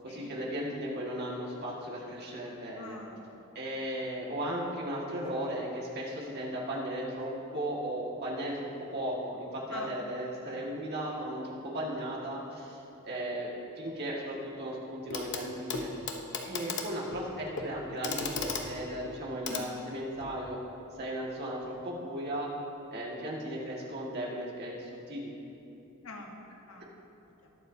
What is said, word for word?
così che le piantine poi non hanno spazio per crescere bene. Ah. E o anche un altro errore è che spesso si tende a bagnare troppo o bagnare troppo poco. Infatti la terra Ah. deve restare umida ma non troppo bagnata, eh, finché soprattutto non spuntino le piantine. E poi un altro aspetto è anche la luce, se diciamo il semenzaio sta in una zona troppo buia, eh, le piantine crescono deboli e sottili. Ah, ah.